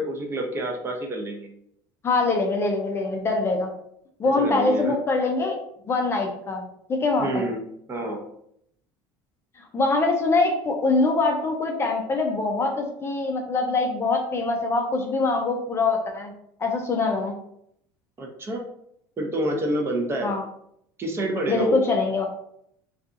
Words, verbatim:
उसी क्लब के आसपास ही कर लेंगे। हाँ ले लेंगे ले लेंगे ले लेंगे, डन रहेगा। वो ऐसे हम कर पहले लेंगे से ना। बुक कर लेंगे, वन नाइट का, ठीक है वहां पर। हम्म हाँ। वहां मैंने सुना है एक उल्लू वाटू कोई टेम्पल है, बहुत उसकी मतलब लाइक बहुत फेमस है, वहां कुछ भी मांगो पूरा होता है, ऐसा सुना मैंने। अच्छा, फिर तो वहां चलना बनता है। हाँ किस साइड पड़ेगा वो? बिल्कुल चलेंगे वहाँ।